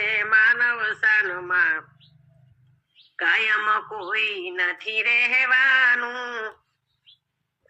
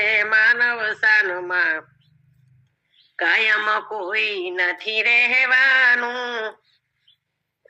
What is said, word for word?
માનવ સાનમાં કાયમ કોઈ નથી રહેવાનું,